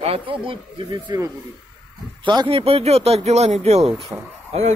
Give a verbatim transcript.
А то будут дефицировать будут. Так не пойдет, так дела не делаются.